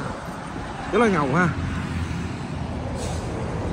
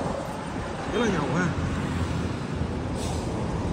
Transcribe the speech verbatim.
rất là ngầu ha.